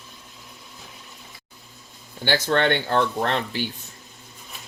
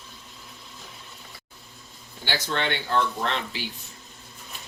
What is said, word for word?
Next we're adding our ground beef.